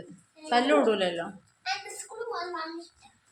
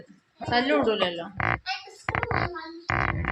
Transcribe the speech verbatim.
തല്ലു വിടൂലല്ലോ.